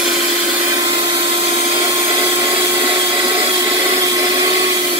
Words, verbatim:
(no speech)